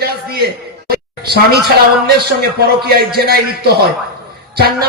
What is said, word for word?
দিয়ে স্বামী ছাড়া অন্যের সঙ্গে পরকীয়ায় জেনায় লিপ্ত হয়। চার